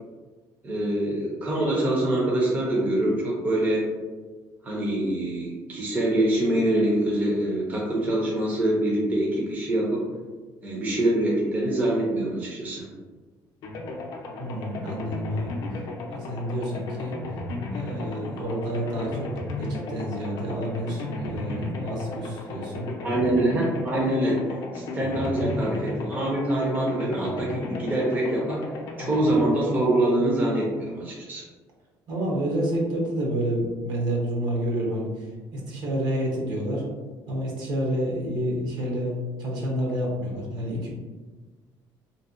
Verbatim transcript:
Eee, kamuda çalışan arkadaşlar da görüyorum. Çok böyle, hani, iii, kişisel gelişime yönelik öze eee, takım çalışması, birlikte ekip işi yapıp, eee, bir şeyler ürettiklerini zannetmiyorum açıkçası. Hımm, anladım, evet. Ya, sen diyorsun ki, eee, orada daha çok ekipten ziyade ona bir, eee, vasf istiyorsun. Aynen öyle. Heh, aynen öyle. Sen daha güzel tarif ettin. Amir talimatı verir, alttaki bilgiler direkt yapar. Çoğu zaman da sorguladığını zannetmiyorum açıkçası. Ama özel sektörde de böyle benzer durumlar görüyorum. Hani, istişare heyeti diyorlar ama istişareyi şeyle, çalışanlarla yapmıyorlar. Yani iki